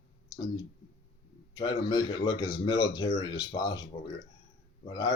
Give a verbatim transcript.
and you try to make it look as military as possible. But I